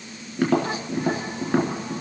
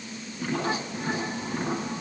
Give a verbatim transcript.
(no speech)